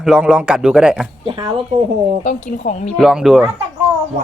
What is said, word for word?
ลองลองกัดดูก็ได้อะอย่าหาว่าโกหกต้องกินของมีลองดู